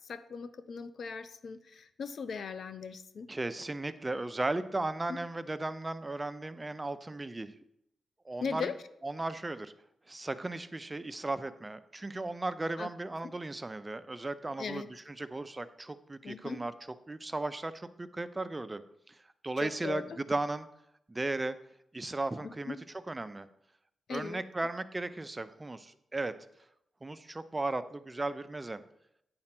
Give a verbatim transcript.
Saklama kabına mı koyarsın? Nasıl değerlendirirsin? Kesinlikle. Özellikle anneannem ve dedemden öğrendiğim en altın bilgi. Onlar Nedir? onlar şöyledir: "Sakın hiçbir şeyi israf etme." Çünkü onlar gariban bir Haklısın. Anadolu insanıydı. Özellikle Anadolu'yu Evet. düşünecek olursak çok büyük Hı hı. yıkımlar, çok büyük savaşlar, çok büyük kayıplar gördü. Çok Dolayısıyla doğru. gıdanın değeri, israfın Hı hı. kıymeti çok önemli. Örnek Elbette. vermek gerekirse humus. Evet, humus çok baharatlı, güzel bir meze.